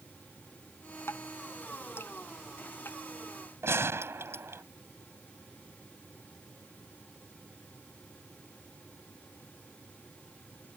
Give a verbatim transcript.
(no speech)